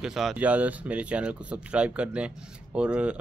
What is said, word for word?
के साथ इजाज़त, मेरे चैनल को सब्सक्राइब कर दें और